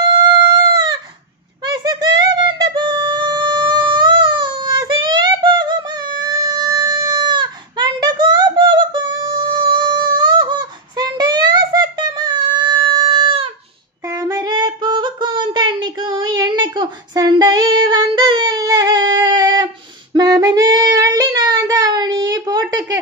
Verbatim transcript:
சண்டை வந்ததில்லை மாமனே அள்ளி நான் தாவணி போட்டுக்க